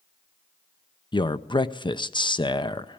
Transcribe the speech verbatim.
Your breakfast, sir.